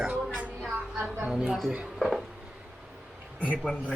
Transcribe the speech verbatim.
आणि ते हे पण